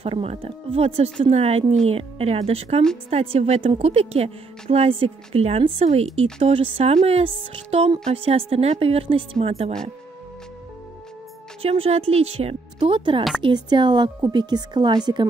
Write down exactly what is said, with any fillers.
формата. Вот, собственно, они рядышком. Кстати, в этом кубике глазик глянцевый и то же самое с ртом, а вся остальная поверхность матовая. В чем же отличие? В тот раз я сделала кубики с глазиком